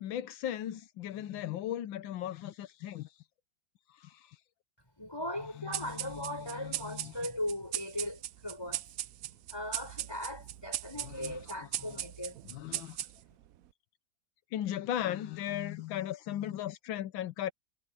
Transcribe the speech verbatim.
Makes sense given the whole metamorphosis thing. Going from underwater monster to aerial robot. Uh, that's definitely transformative. In Japan, they're kind of symbols of strength and courage.